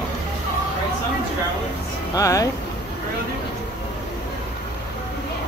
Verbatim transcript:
Hi.